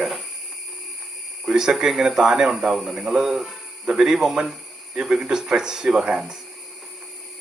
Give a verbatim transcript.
കുരിശൊക്കെ ഇങ്ങനെ താനേ ഉണ്ടാവുന്നു. നിങ്ങൾ the very moment U begin to stretch your hands,